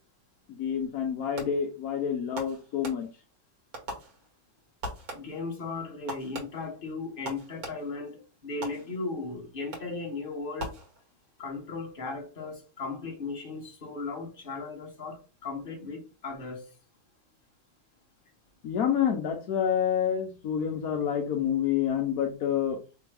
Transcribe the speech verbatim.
games and why they why they love so much. Games are uh, interactive entertainment. They let you enter a new world, control characters, complete missions, so love challenges or complete with others. Yeah, man, that's why so games are like a movie, and but uh,